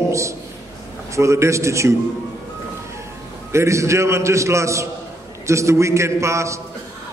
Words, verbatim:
for the destitute. Ladies and gentlemen, just last, just the weekend past,